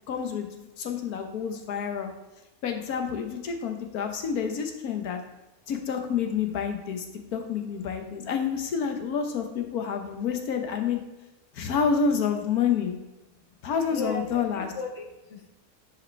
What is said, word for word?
comes with something that goes viral. For example, if you check on TikTok, I've seen there's this trend that TikTok made me buy this, TikTok made me buy this, and you see that lots of people have wasted, I mean, thousands of money, thousands of dollars.